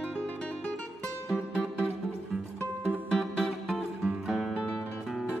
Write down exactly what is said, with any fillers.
(no speech)